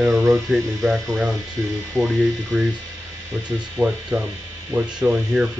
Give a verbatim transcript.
It'll rotate me back around to forty-eight degrees, which is what um, what's showing here for